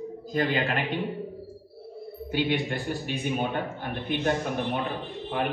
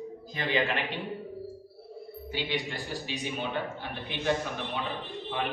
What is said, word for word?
Here we are connecting three phase brushless D C motor and the feedback from the motor